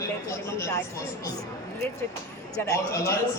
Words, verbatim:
related এবং diet related যারা activity